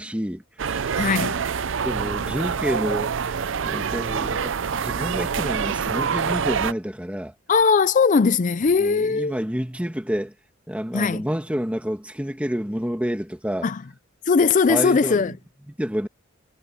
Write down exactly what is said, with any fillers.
し、はい、でも人生の、えっと、自分が言ったのはさんじゅうねん以上前だから、ああ、そうなんですね。へえ。今 YouTube であ、あのはい。マンションの中を突き抜けるモノレールとか、あ、そうです、そうです、ああいうのをそうです。見てもね、